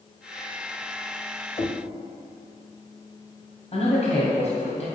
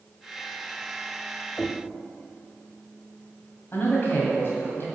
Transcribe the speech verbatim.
Another cable was put in